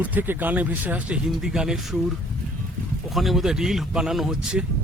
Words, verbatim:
থেকে গানে ভেসে আসছে হিন্দি গানের সুর, ওখানে বোধহয় রিল বানানো হচ্ছে।